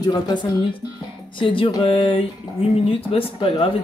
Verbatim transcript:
Ça durera pas cinq minutes. Si elle dure euh, huit minutes, bah c'est pas grave.